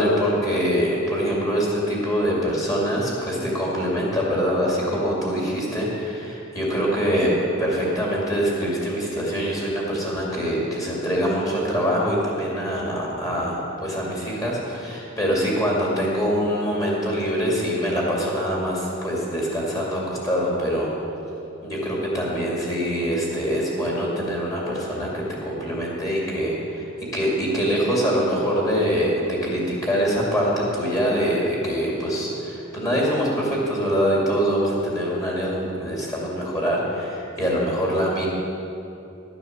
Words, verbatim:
porque, por ejemplo, este tipo de personas pues te complementan, ¿verdad? Así como tú dijiste, yo creo que perfectamente describiste mi situación. Yo soy una persona que, que se entrega mucho al trabajo y también a, a, pues a mis hijas, pero sí, cuando tengo un momento libre sí me la paso nada más pues descansando, acostado, pero yo creo que también sí este, es bueno tener una persona que te complemente y que, y que, y que lejos a lo mejor de, de criticar esa parte tuya de, de que pues, pues nadie somos perfectos, ¿verdad? Y todos vamos a tener un área donde necesitamos mejorar, y a lo mejor la mía